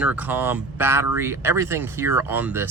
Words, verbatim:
intercom, battery, everything here on this